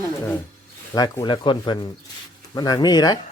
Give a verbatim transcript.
หลายกูหลายคนเพิ่นมันหางมีได้